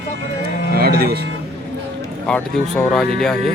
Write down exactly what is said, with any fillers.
आठ दिवस आठ दिवसावर आलेली आहे.